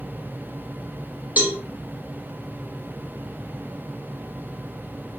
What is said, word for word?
(no speech)